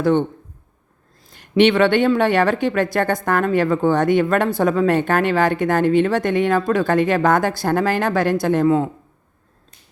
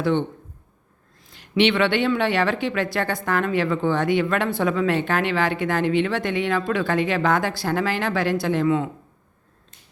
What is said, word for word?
నీ హృదయంలో ఎవరికి ప్రత్యేక స్థానం ఇవ్వకు. అది ఇవ్వడం సులభమే, కానీ వారికి దాని విలువ తెలియనప్పుడు కలిగే బాధ క్షణమైనా భరించలేము.